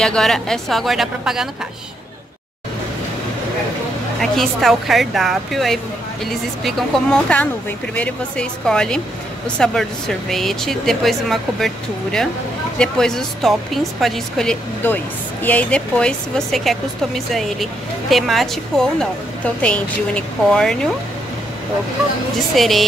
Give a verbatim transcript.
E agora é só aguardar para pagar no caixa. Aqui está o cardápio, aí eles explicam como montar a nuvem. Primeiro você escolhe o sabor do sorvete, depois uma cobertura, depois os toppings, pode escolher dois. E aí depois, se você quer customizar ele temático ou não. Então tem de unicórnio, de sereia,